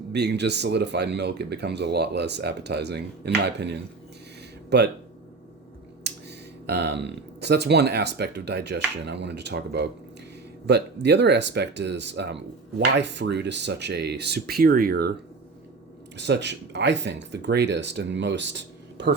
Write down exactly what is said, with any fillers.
being just solidified milk, it becomes a lot less appetizing, in my opinion. But, um, so that's one aspect of digestion I wanted to talk about. But the other aspect is um, why fruit is such a superior, such, I think, the greatest and most